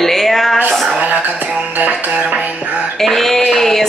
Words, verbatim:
Leas. Sonaba la canción de terminar. Ey,